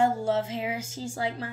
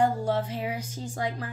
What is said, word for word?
I love Harris. He's like my